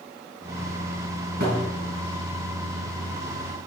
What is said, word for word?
(no speech)